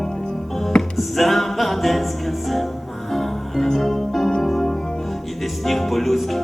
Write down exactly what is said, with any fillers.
Западе з mar. Іде сніг по-людськи.